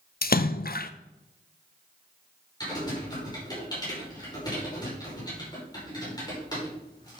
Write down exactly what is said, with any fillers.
(no speech)